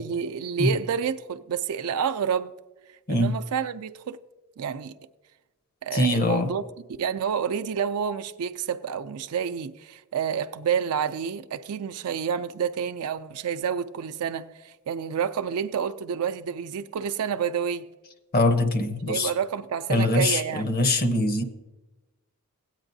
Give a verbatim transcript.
اللي اللي يقدر يدخل. بس الأغرب إن هما مم. فعلا بيدخلوا يعني. آه، 记了，الموضوع يعني هو اوريدي لو هو مش بيكسب او مش لاقي آه، اقبال عليه، اكيد مش هيعمل ده تاني او مش هيزود كل سنة. يعني الرقم اللي انت قلته دلوقتي ده بيزيد كل سنة باي ذا واي. هقول لك ليه. هيبقى بص، الرقم بتاع السنة الجاية الغش يعني. الغش بيزيد